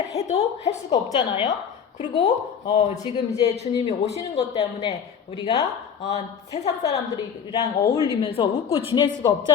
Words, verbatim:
해도 할 수가 없잖아요. 그리고 어, 지금 이제 주님이 오시는 것 때문에 우리가 어, 세상 사람들이랑 어울리면서 웃고 지낼 수가 없잖아요.